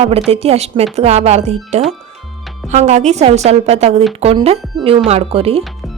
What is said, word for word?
ಆಗ್ಬಿಡ್ತೈತಿ, ಅಷ್ಟು ಮೆತ್ತಗೆ ಆಗಬಾರ್ದು ಹಿಟ್ಟು. ಹಾಗಾಗಿ ಸ್ವಲ್ಪ ಸ್ವಲ್ಪ ತೆಗೆದಿಟ್ಕೊಂಡು ನೀವು ಮಾಡ್ಕೊರಿ.